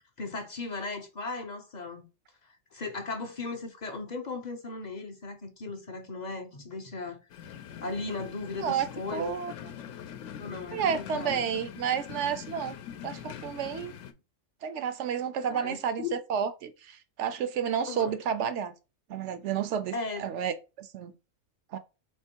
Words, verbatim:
pensativa, né? Tipo, ai, nossa. Você acaba o filme, você fica um tempão pensando nele. Será que é aquilo? Será que não é? Que te deixa ali na dúvida das coisas. Tipo... É, também. Mas não é isso, não. Eu acho que é um filme bem... Tem graça mesmo, apesar da mensagem ser forte. Eu acho que o filme não soube trabalhar. Na verdade, ele não soube... É. É, assim,